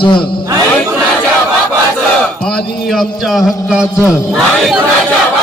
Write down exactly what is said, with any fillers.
नाही कुणाच्या बापाचं, पाणी आमच्या हक्काचं.